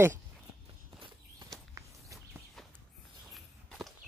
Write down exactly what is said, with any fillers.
Hey.